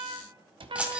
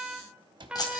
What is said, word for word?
(no speech)